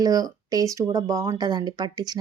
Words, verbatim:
taste కూడా బాగుంటుందండి పట్టించిన